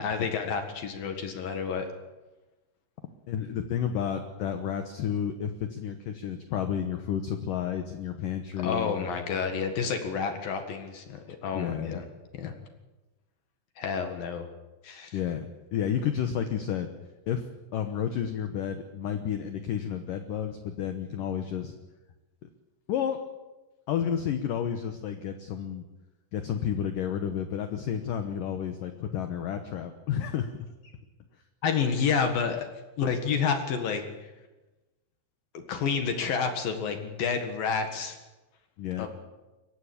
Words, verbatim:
I think I'd have to choose roaches no matter what. And the thing about that rats too, if it's in your kitchen, it's probably in your food supply, it's in your pantry. Oh my God, yeah. There's like rat droppings. Oh my Yeah, God. Yeah. Hell no. yeah, yeah. You could just like you said, if um, roaches in your bed might be an indication of bed bugs, but then you can always just, well, I was gonna say you could always just like get some get some people to get rid of it, but at the same time, you could always like put down a rat trap. I mean, yeah, but like you'd have to like clean the traps of like dead rats. Yeah. up